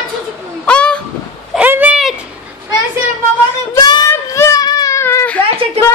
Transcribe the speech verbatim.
Çocukmuş. Ah evet. Ben senin babanım. Baba. Gerçekten.